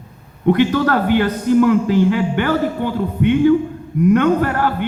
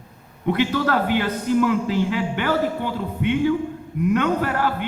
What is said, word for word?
O que todavia se mantém rebelde contra o Filho, não verá a vida.